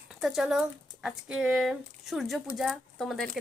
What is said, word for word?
তো চলো আজকে সূর্য পূজা তোমাদেরকে